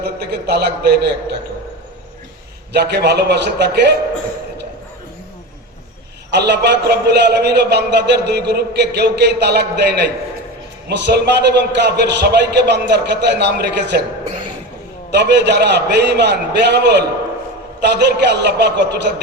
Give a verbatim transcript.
থেকে তালাক দেয় না একটা কেউ, যাকে ভালোবাসে তাকে আল্লাহ পাক রব্বুল আলামিন ও বান্দাদের দুই গ্রুপকে কেউ কেউ তালাক দেয় নাই। মুসলমান এবং কাফের সবাইকে বান্দার খাতায় নাম রেখেছেন, তবে যারা বেঈমান বেআমল তাদেরকে আল্লাহ পাক কতটা